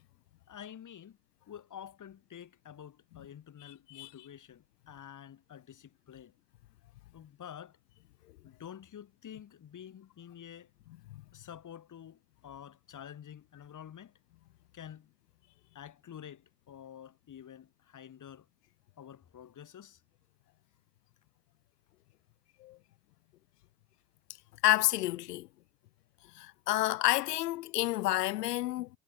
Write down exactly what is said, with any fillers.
I mean, we often take about uh, internal motivation and a discipline, but don't you think being in a supportive or challenging environment can accelerate or even hinder our progresses? Absolutely. Uh, I think environment